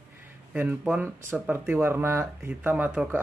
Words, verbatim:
handphone seperti warna hitam atau ke